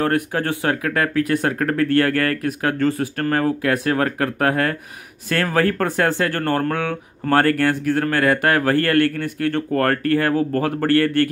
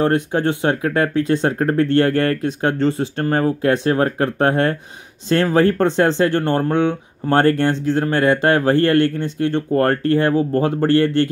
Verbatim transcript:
और इसका जो सर्किट है पीछे सर्किट भी दिया गया है कि इसका जो सिस्टम है वो कैसे वर्क करता है। सेम वही प्रोसेस है जो नॉर्मल हमारे गैस गीज़र में रहता है वही है, लेकिन इसकी जो क्वालिटी है वो बहुत बढ़िया है। देखिए